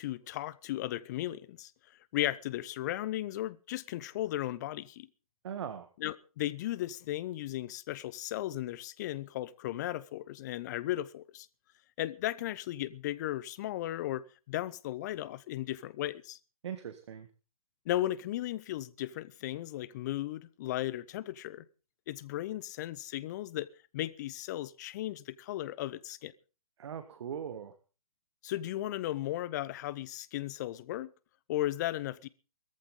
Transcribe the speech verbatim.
to talk to other chameleons, react to their surroundings, or just control their own body heat. Oh, Now, they do this thing using special cells in their skin called chromatophores and iridophores. And that can actually get bigger or smaller or bounce the light off in different ways. interesting. Now, when a chameleon feels different things like mood, light, or temperature, its brain sends signals that make these cells change the color of its skin. Oh, cool. So, do you want to know more about how these skin cells work, or is that enough to?